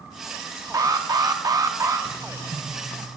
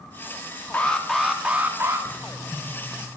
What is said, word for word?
(no speech)